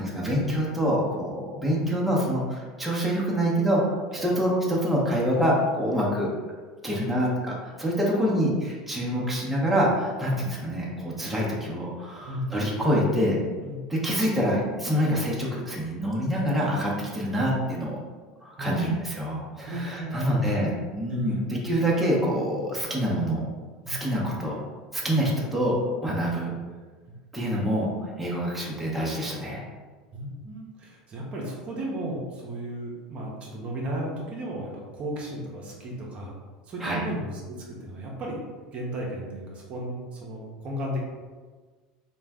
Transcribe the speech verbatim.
なんですか、勉強と、こう、勉強のその調子は良くないけど、人と人との会話がこう、うまくいけるなとか、そういったところに注目しながら、なんていうんですかね、こう辛い時を乗り越えて、で、気づいたらいつの間にか成長曲線に乗りながら上がってきてるなっていうのを感じるんですよ。なので、うん、できるだけこう好きなもの、好きなこと、好きな人と学ぶっていうのも英語学習で大事でしたね。じゃあやっぱりそこでも、そういう、まあ、ちょっと伸び悩む時でも、やっぱ好奇心とか好きとか、そういったはい。ものに結びつくっていうのは、やっぱり原体験というか、そこのその根幹的